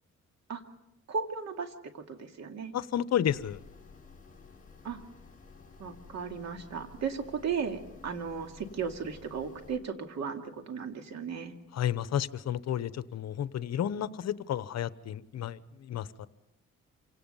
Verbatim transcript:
あ、公共のバスってことですよね。あ、その通りです。あ、わかりました。で、そこで、あの、咳をする人が多くて、ちょっと不安ってことなんですよね。はい、まさしくその通りで、ちょっともうほんとにいろんな風邪とかが流行ってい今いますか